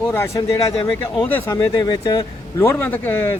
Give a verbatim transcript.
ਉਹ ਰਾਸ਼ਨ ਜਿਹੜਾ ਜਿਵੇਂ ਕਿ ਆਉਂਦੇ ਸਮੇਂ ਦੇ ਵਿੱਚ ਲੋੜਵੰਦ